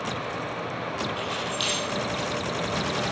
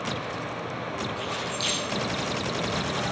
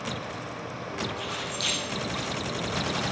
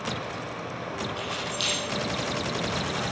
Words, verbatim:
(no speech)